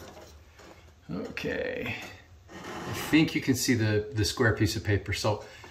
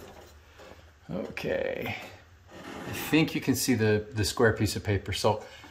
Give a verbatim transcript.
Okay, I think you can see the, the square piece of paper. So